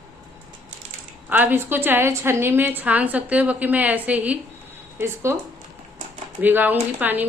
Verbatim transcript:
आप इसको चाहे छन्नी में छान सकते हो, बाकी मैं ऐसे ही इसको भिगाऊंगी पानी में।